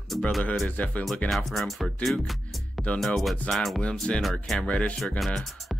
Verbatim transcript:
The Brotherhood is definitely looking out for him for Duke. Don't know what Zion Williamson or Cam Reddish are gonna